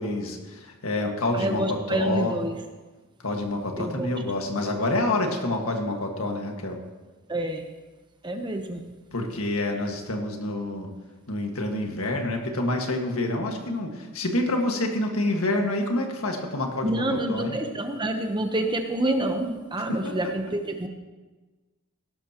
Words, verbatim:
É, o caldo de Eu gosto de baião de mocotó. dois. Caldo de mocotó Eu também eu gosto. gosto. Mas agora é a hora de tomar o caldo de mocotó, né, Raquel? É, é mesmo. Porque é, nós estamos no, no entrando no inverno, né? Porque tomar isso aí no verão, acho que não. Se bem pra você que não tem inverno aí, como é que faz pra tomar caldo de Não, não mocotó, tô hein? pensando, né? Não tem tempo ruim, não. Ah, meu filho, aqui não tem tempo.